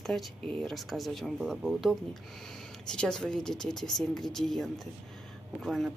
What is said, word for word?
и рассказывать вам было бы удобнее. Сейчас вы видите эти все ингредиенты. Буквально